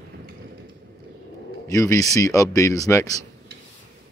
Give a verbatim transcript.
U V C update is next.